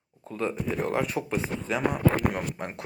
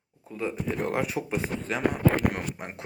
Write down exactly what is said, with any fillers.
Okulda veriyorlar. Çok basit düzey ama bilmiyorum ben